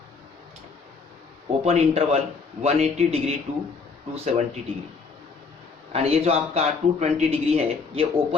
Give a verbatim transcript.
open interval one eighty degree to to seventy degree, and ये जो आपका to twenty degree है ये ओपन